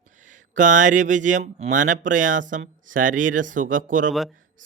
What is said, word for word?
കാര്യവിജയം, മനപ്രയാസം, ശരീര സുഖക്കുറവ്,